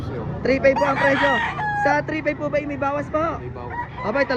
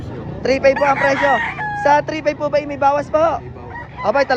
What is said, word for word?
three five po ang presyo. Sa three five po ba may bawas po? May bawas. Abay,